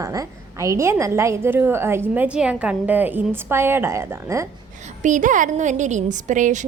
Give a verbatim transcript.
ആണ്. ഐഡിയ എന്നല്ല, ഇതൊരു ഇമേജ് ഞാൻ കണ്ട് ഇൻസ്പയർഡ് ആയതാണ്. അപ്പോൾ ഇതായിരുന്നു എൻ്റെ ഒരു ഇൻസ്പിറേഷൻ